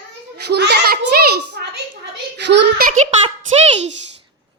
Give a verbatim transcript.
শুনতে পাচ্ছিস? শুনতে কি পাচ্ছিস?